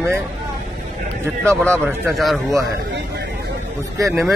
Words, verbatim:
में जितना बड़ा भ्रष्टाचार हुआ है उसके निमित्त